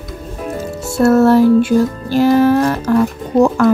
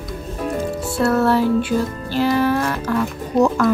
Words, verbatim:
Selanjutnya aku